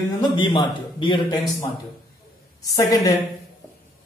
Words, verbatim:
നിന്ന് ബി മാറ്റുക, ബിയുടെ ടെൻസ് മാറ്റുക. സെക്കൻഡ്